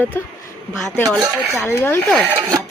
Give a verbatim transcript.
তো ভাতে অল্প চাল জল তো